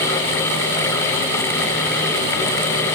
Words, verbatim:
(no speech)